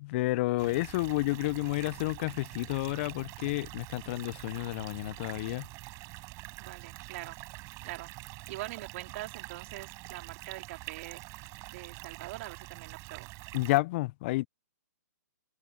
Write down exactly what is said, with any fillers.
Pero eso, pues yo creo que me voy a ir a hacer un cafecito ahora porque me está entrando sueño de la mañana todavía. Vale, claro, claro. Y bueno, y me cuentas entonces la marca del café de Salvador, a ver si también la pruebo. Ya, pues, ahí